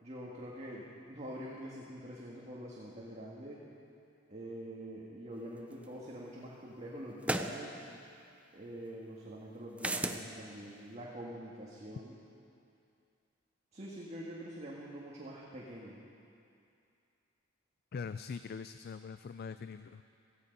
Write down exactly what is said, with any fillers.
Yo creo que no habría un, creci- un crecimiento de población tan grande eh, y obviamente todo sería mucho más complejo, los viajes, eh, no solamente los viajes, también la comunicación. Sí, sí, yo, yo creo que sería un mundo mucho más pequeño. Claro, sí, creo que esa es una buena forma de definirlo.